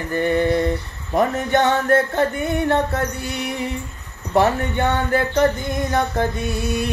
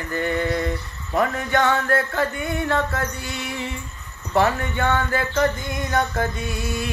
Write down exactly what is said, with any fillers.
दे बन जांदे कदी ना कदी बन जांदे कदी ना कदी।